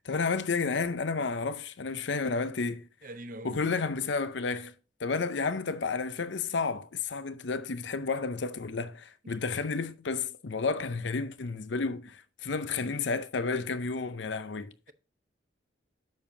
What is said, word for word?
طب انا عملت ايه يا جدعان؟ انا ما اعرفش، انا مش فاهم انا عملت ايه. يا دين امي. وكل ده كان بسببك في الاخر. طب انا يا عم، طب انا مش فاهم ايه الصعب، ايه الصعب؟ انت دلوقتي بتحب واحده ما تعرف تقول لها، بتدخلني ليه في القصه؟ الموضوع كان غريب بالنسبه لي، وفضلنا متخانقين ساعتها بقى كام يوم، يا لهوي.